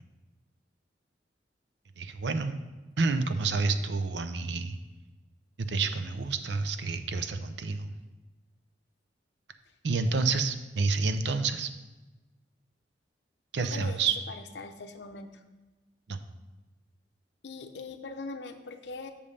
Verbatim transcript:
Y dije, bueno, como sabes tú a mí, yo te he dicho que me gustas, que quiero estar contigo. Y entonces, me dice, ¿y entonces? ¿Qué hacemos? Para estar hasta ese momento. No. Y, y perdóname, ¿por qué